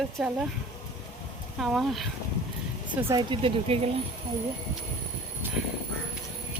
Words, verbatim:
চলো আমার সোসাইটিতে ঢুকে গেলাম। এই যে